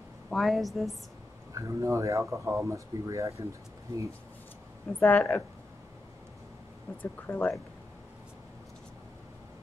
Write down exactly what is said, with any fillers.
Why is this? I don't know. The alcohol must be reacting to the paint. Is that a... That's acrylic.